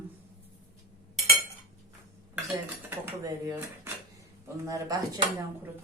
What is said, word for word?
güzel koku veriyor. Bunları bahçemden kuruttum.